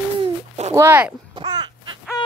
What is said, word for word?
What?